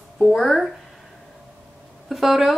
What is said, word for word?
for the photo.